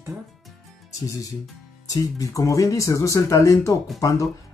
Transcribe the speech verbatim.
Sí, sí, sí. Sí, como bien dices, ¿no? Es el talento ocupando